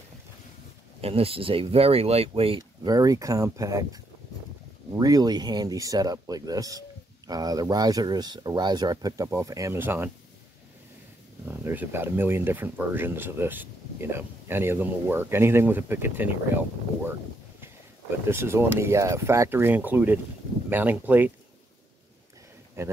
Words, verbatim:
And this is a very lightweight, very compact, really handy setup like this. Uh, the riser is a riser I picked up off Amazon. Uh, there's about a million different versions of this. You know, any of them will work. Anything with a Picatinny rail will work. But this is on the uh, factory included mounting plate.